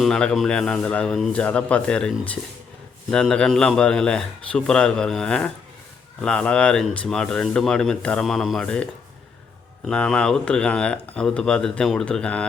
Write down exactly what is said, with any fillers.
நடக்க முடியல அந்த அது கொஞ்சம் அதை பார்த்தே இருந்துச்சு. இந்த அந்த கண்ணுலாம் பாருங்களேன், சூப்பராக இருக்கு பாருங்க, நல்லா அழகாக இருந்துச்சு மாடு. ரெண்டு மாடுமே தரமான மாடு. நான் ஆனால் அவுத்துருக்காங்க, அவுத்து பார்த்துட்டு தான் கொடுத்துருக்காங்க.